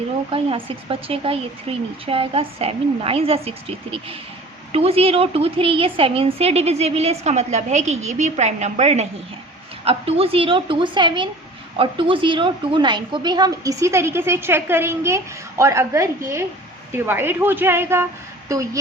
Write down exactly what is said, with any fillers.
Zero होगा, यहाँ six बचेगा, ये थ्री नीचे आएगा, सेवन नाइन ज़ा sixty three, to zero two three ये सेवन से डिविजिबल है, इसका मतलब है कि ये भी प्राइम नंबर नहीं है। अब टू ज़ीरो टू सेवन और टू ज़ीरो टू नाइन को भी हम इसी तरीके से चेक करेंगे और अगर ये डिवाइड हो जाएगा तो ये